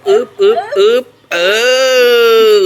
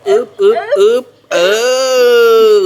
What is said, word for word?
อึ๊บอึ๊บอึ๊บเออ